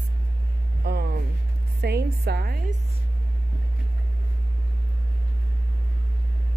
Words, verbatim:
um, same size.